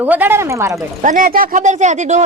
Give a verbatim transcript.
ડોહો દાડા રમે મારો બેટો. તને ચા ખબર છે હજી ડોહો